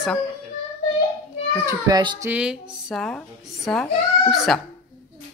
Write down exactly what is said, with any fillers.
Ça. Donc tu peux acheter ça, ça ou ça.